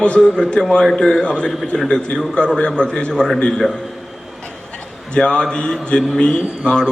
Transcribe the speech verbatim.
Thomas കൃത്യമായിട്ട് അവതരിപ്പിച്ചിട്ടുണ്ട്. തിരൂർക്കാരോട് ഞാൻ പ്രത്യേകിച്ച് പറയേണ്ടിയില്ല. ജാതി, ജന്മി, നാട്